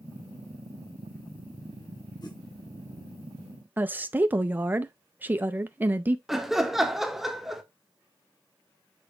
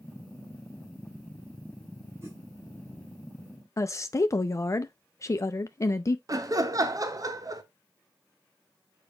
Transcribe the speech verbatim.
A stable yard, she uttered in a deep...